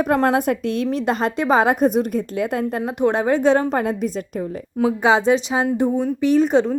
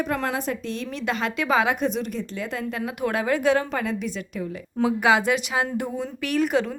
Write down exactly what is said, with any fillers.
प्रमाणासाठी मी दहा ते बारा खजूर घेतलेत आणि त्यांना थोडा वेळ गरम पाण्यात भिजत ठेवलंय. मग गाजर छान धुवून पील करून